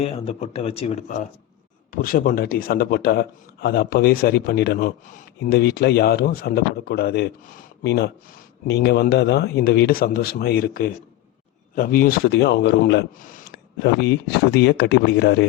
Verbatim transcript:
அந்த பொட்டை வச்சு விடுப்பா. புருஷ பொண்டாட்டி சண்டை போட்டால் அதை அப்போவே சரி பண்ணிடணும். இந்த வீட்டில் யாரும் சண்டை போடக்கூடாது. மீனா, நீங்கள் வந்தால் தான் இந்த வீடு சந்தோஷமாக இருக்குது. ரவியும் ஸ்ருதியும் அவங்க ரூமில். ரவி ஸ்ருதியை கட்டிப்பிடிக்கிறாரு.